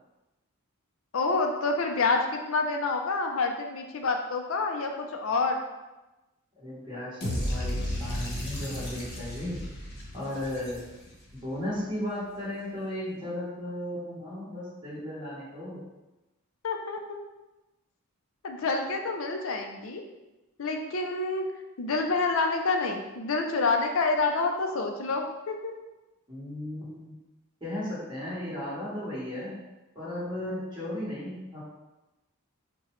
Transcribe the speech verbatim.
ओह, तो फिर ब्याज कितना देना होगा, हर दिन मीठी बातों का या कुछ और? अरे ब्याज तो तुम्हारी कहानी में जमा देनी चाहिए। और बोनस की बात करें तो एक झलक घुमाओ बस दिल पे लाने को। झलके तो मिल जाएंगी, लेकिन दिल बहलाने का नहीं, दिल चुराने का इरादा हो तो सोच लो। हम्म, कह सकते हैं इरादा तो वही है, पर अब चोरी नहीं। अब